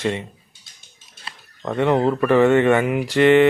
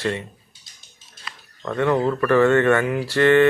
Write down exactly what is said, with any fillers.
சரிங்க. பார்த்தீங்கன்னா ஊர்பட்ட விதை இருக்குது. அஞ்சு